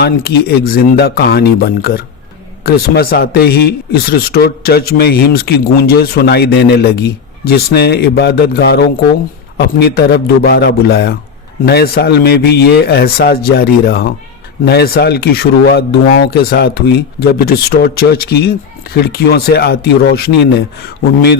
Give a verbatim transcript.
की एक जिंदा कहानी बनकर। क्रिसमस आते ही इस रिस्टोर्ड चर्च में हिम्स की गूंजें सुनाई देने लगी, जिसने इबादतगारों को अपनी तरफ दोबारा बुलाया। नए साल में भी ये एहसास जारी रहा। नए साल की शुरुआत दुआओं के साथ हुई, जब रिस्टोर्ड चर्च की खिड़कियों से आती रोशनी ने उम्मीद